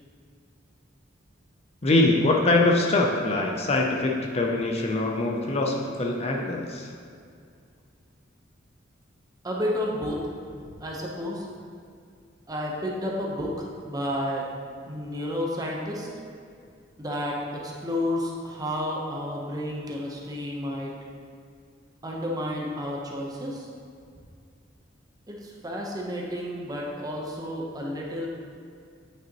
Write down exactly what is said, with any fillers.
Really, what kind of stuff, like scientific determination or more philosophical angles? A bit of both, I suppose. I picked up a book by neuroscientist that explores how our brain chemistry might undermine our choices. It's fascinating but also a little